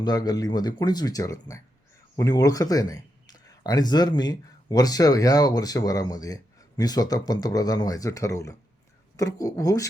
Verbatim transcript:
समजा गल्लीमध्ये कोणीच विचारत नाही, कोणी ओळखतही नाही. आणि जर मी वर्ष ह्या वर्षभरामध्ये मी स्वतः पंतप्रधान व्हायचं ठरवलं तर होऊ शकतं.